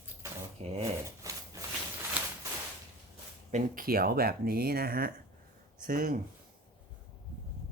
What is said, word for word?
โอเคเป็นเขียวแบบนี้นะฮะซึ่ง